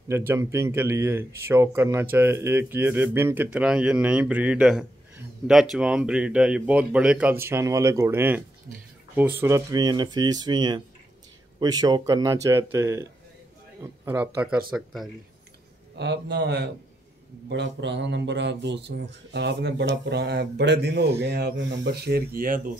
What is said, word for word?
या जंपिंग के लिए शौक करना चाहे। एक ये रेबिन की तरह ये नई ब्रीड है, डच वार्म ब्रीड है। ये बहुत बड़े कदशान वाले घोड़े हैं, खूबसूरत भी हैं, नफीस भी हैं। कोई शौक करना चाहे तो रब्ता कर सकता है जी। आप ना बड़ा पुराना नंबर आप दोस्तों आपने बड़ा पुराना बड़े दिन हो गए हैं आपने नंबर शेयर किया दोस्तों।